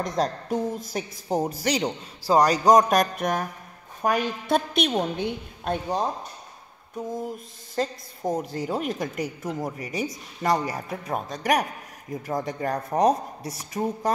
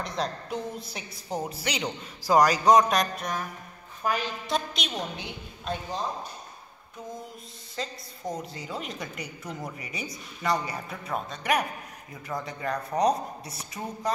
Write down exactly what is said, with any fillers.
what is that? two six four zero. So I got at uh, five thirty only, I got two six four zero. You can take two more readings. Now you have to draw the graph. You draw the graph of this two cars.